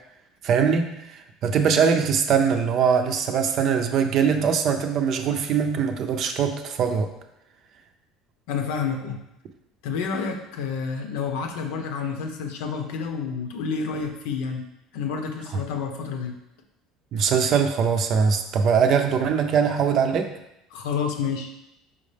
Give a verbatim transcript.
فاهمني؟ ما تبقاش قادر تستنى، اللي هو لسه بقى استنى الاسبوع الجاي اللي انت اصلا هتبقى مشغول فيه، ممكن ما تقدرش تقعد تتفرج. انا فاهمك اه. طب ايه رايك آه، لو ابعت لك برضك على مسلسل شبه كده وتقول لي ايه رايك فيه يعني؟ انا برضك لسه بتابع الفتره دي. مسلسل خلاص انا، طب اجي اخده منك يعني احود عليك. خلاص ماشي.